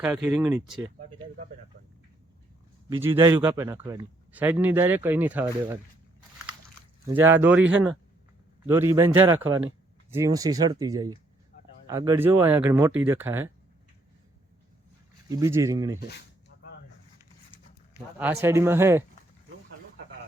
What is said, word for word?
આખે આખી રીંગણી જ છે. બીજી દાયરું કાપી નાખવાની, સાઈડની દાયરે કંઈ નહીં થવા દેવાની. જે આ દોરી છે ને દોરી બાંધ્યા રાખવાની, જે ઊંચી સડતી જાય. આગળ જોવો અહીંયા આગળ મોટી દેખાય, એ બીજી રીંગણી છે. આ સાઈડમાં છે